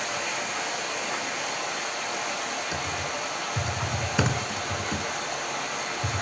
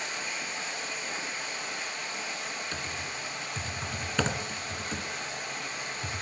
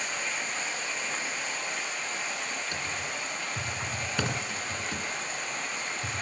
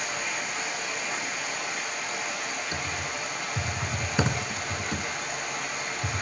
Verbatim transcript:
(no speech)